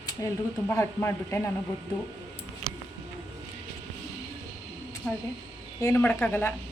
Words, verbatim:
ಎಲ್ರಿಗೂ ತುಂಬ ಹರ್ಟ್ ಮಾಡಿಬಿಟ್ಟೆ, ನನಗೆ ಗೊತ್ತು. ಹಾಗೆ ಏನು ಮಾಡೋಕ್ಕಾಗಲ್ಲ,